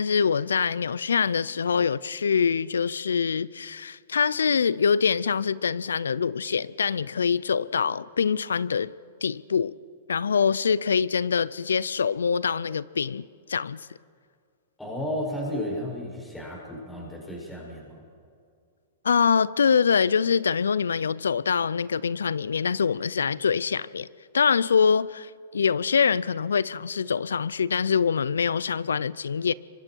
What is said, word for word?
但是我在纽西兰的时候有去，就是它是有点像是登山的路线，但你可以走到冰川的底部，然后是可以真的直接手摸到那个冰这样子。哦，它是有点像是一个峡谷，然后你在最下面吗？啊、呃对对对，就是等于说你们有走到那个冰川里面，但是我们是在最下面。当然说有些人可能会尝试走上去，但是我们没有相关的经验。